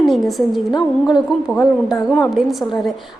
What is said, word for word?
நீங்கள் செஞ்சீங்கன்னா உங்களுக்கும் புகழ் உண்டாகும் அப்படின்னு சொல்கிறாரு.